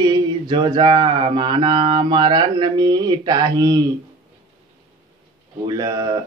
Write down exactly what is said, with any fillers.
जो जमाना मरण मिटाही, कुल